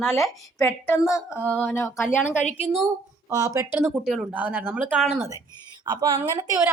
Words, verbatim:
എന്നാലേ പെട്ടെന്ന് കല്യാണം കഴിക്കുന്നു, പെട്ടെന്ന് കുട്ടികളുണ്ടാകുന്നതാണ് നമ്മൾ കാണുന്നത്. അപ്പോൾ അങ്ങനത്തെ ഒരു